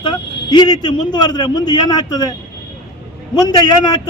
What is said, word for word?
ಈ ರೀತಿ ಮುಂದುವರೆದ್ರೆ ಮುಂದೆ ಏನಾಗ್ತದೆ ಮುಂದೆ ಏನಾಗ್ತದೆ